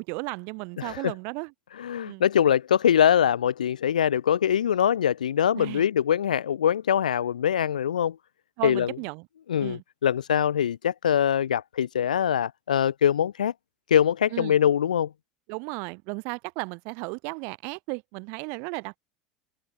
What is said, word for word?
chữa lành cho mình sau cái lần đó đó. Ừm. Nói chung là có khi lá là mọi chuyện xảy ra đều có cái ý của nó, nhờ chuyện đó mình biết được quán hào quán cháo hàu mình mới ăn rồi, đúng hông? Thôi Thì mình chấp lần nhận. ừm, Ừm. lần sau thì chắc, ơ, gặp thì sẽ là, ờ, kêu món khác, kêu món khác trong Ừm. menu, đúng hông? Đúng rồi, lần sau chắc là mình sẽ thử cháo gà ác đi, mình thấy là rất là đặc